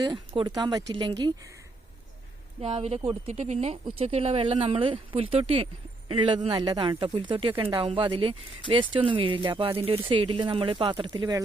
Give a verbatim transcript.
കൊടുക്കാൻ പറ്റില്ലെങ്കിൽ രാവിലെ കൊടുത്തിട്ട് പിന്നെ ഉച്ചയ്ക്കുള്ള വെള്ളം നമ്മൾ പുൽത്തൊട്ടി ഉള്ളത് നല്ലതാണ് കേട്ടോ. പുൽത്തൊട്ടിയൊക്കെ ഉണ്ടാകുമ്പോൾ അതിൽ വേസ്റ്റ് ഒന്നും വീഴില്ല. അപ്പോൾ അതിൻ്റെ ഒരു സൈഡിൽ നമ്മൾ പാത്രത്തിൽ വെള്ളം